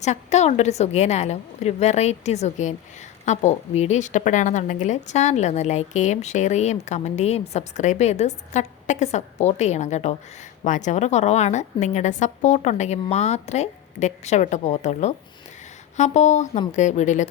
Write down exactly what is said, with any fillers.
ചക്ക കൊണ്ടൊരു സുഖേനാലോ, ഒരു വെറൈറ്റി സുഖേൻ. അപ്പോൾ വീഡിയോ ഇഷ്ടപ്പെടുകയാണെന്നുണ്ടെങ്കിൽ ചാനലൊന്ന് ലൈക്ക് ചെയ്യും, ഷെയർ ചെയ്യും, കമൻറ്റ് ചെയ്യും, സബ്സ്ക്രൈബ് ചെയ്ത് കട്ടയ്ക്ക് സപ്പോർട്ട് ചെയ്യണം കേട്ടോ. വാച്ച് അവർ കുറവാണ്, നിങ്ങളുടെ സപ്പോർട്ട് ഉണ്ടെങ്കിൽ മാത്രമേ രക്ഷപ്പെട്ടു പോകത്തുള്ളൂ. അപ്പോൾ നമുക്ക് വീഡിയോയിലേക്ക്